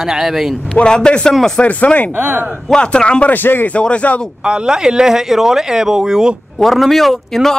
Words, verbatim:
أنا عيبين ورادي سن مصير سنين وقت العنبر الشيء سوري سادو الله إله إيرول إبويو ورنميو إنه